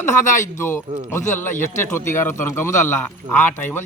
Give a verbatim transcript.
ಒಂದು ಹದ ಇದ್ದು ಅದೆಲ್ಲ ಎಷ್ಟೆಷ್ಟು ಹೊತ್ತಿಗಾರ ತನಕಂಬುದಲ್ಲ ಆ ಟೈಮಲ್ಲಿ